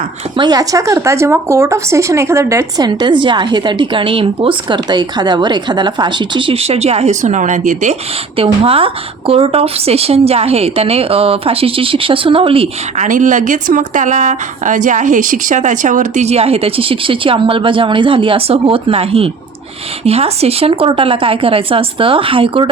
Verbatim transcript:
मग याच्याकरता जेव्हा court of session एखादा डेथ सेंटेन्स जे आहे त्या ठिकाणी इम्पोज करतं एखाद्यावर, एखाद्याला फाशीची शिक्षा जी आहे सुनावण्यात येते, तेव्हा कोर्ट ऑफ सेशन जे आहे त्याने फाशीची शिक्षा सुनावली आणि लगेच मग त्याला जे आहे शिक्षा त्याच्यावरती जी आहे त्याची शिक्षेची अंमलबजावणी झाली असं होत नाही. ह्या सेशन कोर्टाला काय करायचं असतं, हायकोर्ट